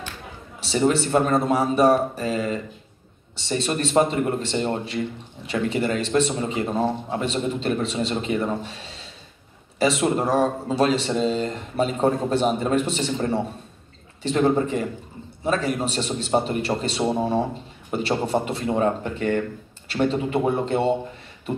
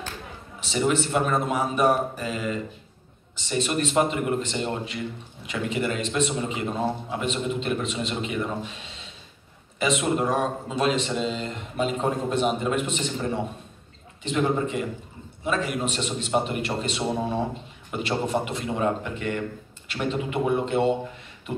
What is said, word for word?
Se dovessi farmi una domanda, eh, sei soddisfatto di quello che sei oggi? Cioè mi chiederei, spesso me lo chiedo, no? Ma penso che tutte le persone se lo chiedano. È assurdo, no? Non voglio essere malinconico o pesante, la mia risposta è sempre no. Ti spiego il perché. Non è che io non sia soddisfatto di ciò che sono, no? O di ciò che ho fatto finora, perché ci metto tutto quello che ho,